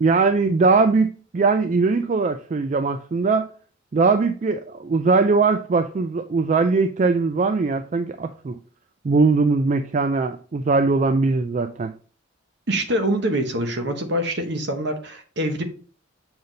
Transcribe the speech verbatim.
Yani daha büyük, yani ironik olarak söyleyeceğim aslında, daha büyük bir uzaylı var, başka uz- uzaylıya ihtiyacımız var mı ya? Sanki asıl bulunduğumuz mekana uzaylı olan biziz zaten. İşte onu demeye çalışıyorum. Acaba işte insanlar evrim